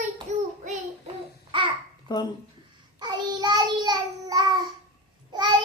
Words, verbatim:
कौन